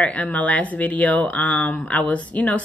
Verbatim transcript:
In my last video, um, I was, you know,